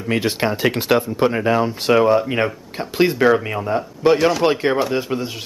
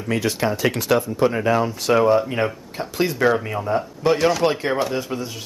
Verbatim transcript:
me just kind of taking stuff and putting it down. So, uh, you know, please bear with me on that. But y'all don't probably care about this, but this is